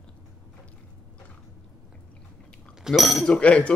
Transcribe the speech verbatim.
Nope, it's okay. It's okay.